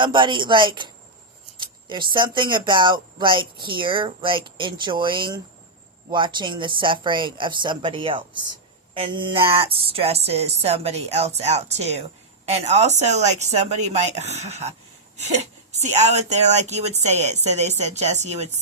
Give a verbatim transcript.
somebody, like, there's something about, like, here, like, enjoying watching the suffering of somebody else. And that stresses somebody else out, too. And also, like, somebody might... See, I would, they're like, you would say it. So they said, Jess, you would